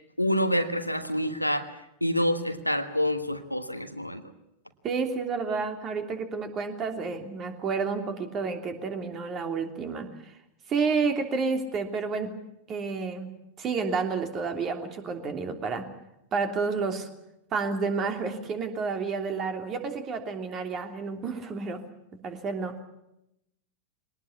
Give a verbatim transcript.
uno, ver crecer a su hija y dos, estar con su esposa en ese momento. Sí, sí, es verdad. Ahorita que tú me cuentas, eh, me acuerdo un poquito de en qué terminó la última. Sí, qué triste, pero bueno, eh, siguen dándoles todavía mucho contenido para, para todos los fans de Marvel. Tienen todavía de largo. Yo pensé que iba a terminar ya en un punto, pero al parecer no.